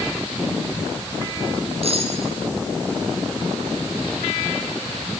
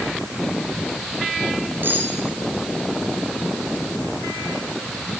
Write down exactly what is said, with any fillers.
(no speech)